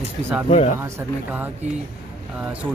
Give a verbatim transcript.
SP साहब ने कहा, सर ने कहा कि